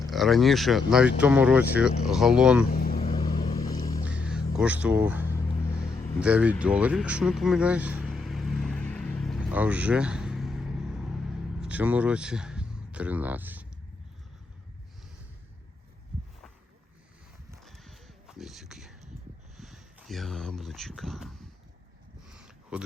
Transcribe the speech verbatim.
раніше, навіть в тому році галон коштував дев'ять доларів, якщо не помиляюсь. А вже в цьому році тринадцять. Дивіться, які яблучка.